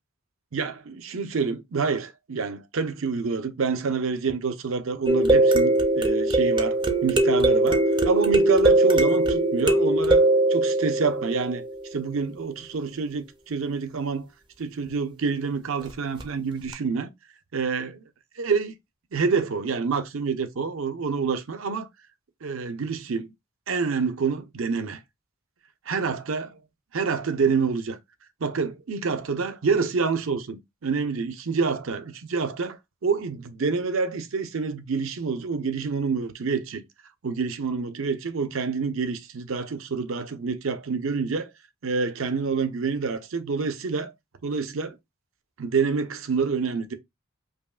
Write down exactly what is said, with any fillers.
Ya, şunu söyleyeyim, hayır, yani, tabii ki uyguladık. Ben sana vereceğim dosyalarda onların hepsinin, eee, şeyi var, miktarları var ama o miktarlar çoğu zaman tutmuyor. Onlara çok stres yapma. Yani, işte, bugün otuz soru çözecektik, çözemedik, aman, işte, çocuğu geride mi kaldı falan filan gibi düşünme. Eee, eee, hedef o, yani, maksimum hedef o, o ona ulaşmak ama, eee, Gülisciğim, en önemli konu deneme. Her hafta her hafta deneme olacak. Bakın ilk haftada yarısı yanlış olsun. Önemli değil. ikinci hafta, üçüncü hafta o denemelerde ister istemez gelişim olacak. O gelişim onu motive edecek. O gelişim onu motive edecek. O kendini geliştirdiği, daha çok soru, daha çok net yaptığını görünce eee, kendine olan güveni de artacak. Dolayısıyla dolayısıyla deneme kısımları önemli.